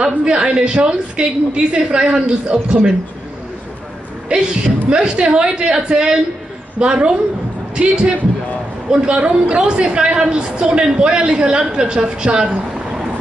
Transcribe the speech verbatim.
haben wir eine Chance gegen diese Freihandelsabkommen. Ich möchte heute erzählen, warum T T I P und warum große Freihandelszonen bäuerlicher Landwirtschaft schaden.